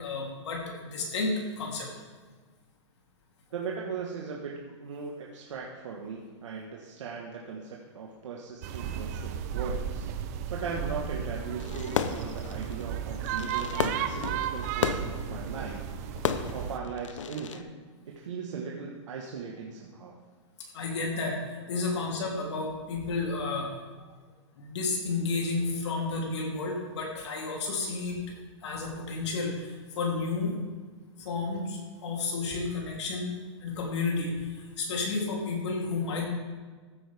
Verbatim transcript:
uh, but distinct concept. The metaverse is a bit more abstract for me. I understand the concept of persistent virtual worlds, but I'm not entirely sold on the idea of living a significant portion of my life, of our lives in it. It feels a little isolating somehow. I get that. There's a concept about people uh, disengaging from the real world, but I also see it as a potential for new forms of social connection and community, especially for people who might